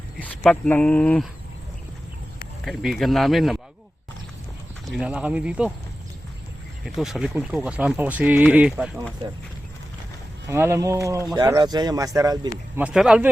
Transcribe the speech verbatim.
spot ng kaibigan namin na bago. Dinala kami dito. Ito sa likod ko, kasama ko si spot, no, master. Pangalan mo, master? Shoutout sa inyo, Master Alvin. Master Alvin.